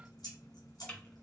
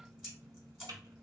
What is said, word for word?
(no speech)